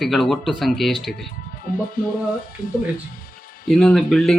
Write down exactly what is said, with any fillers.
ವ್ಯಕ್ತಿಗಳ ಒಟ್ಟು ಸಂಖ್ಯೆ ಎಷ್ಟಿದೆ? ಒಂಬತ್ತು ನೂರಕ್ಕಿಂತಲೂ ಹೆಚ್ಚು. ಇನ್ನೊಂದು ಬಿಲ್ಡಿಂಗ್